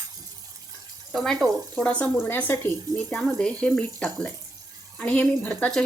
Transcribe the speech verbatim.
tomato थोडासा मुरण्यासाठी मी त्यामध्ये हे मीठ टाकलं आहे आणि हे मी भरताच्या